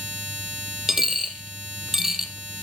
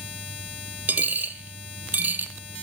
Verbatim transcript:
(no speech)